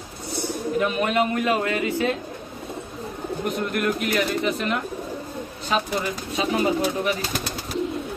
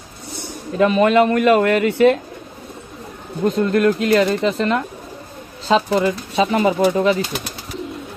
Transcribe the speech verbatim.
এটা ময়লা ময়লা হয়ে রয়েছে, গোসল দিলেও ক্লিয়ার হইতেছে না। সাত পরে সাত নম্বর পরে টোকা দিছে।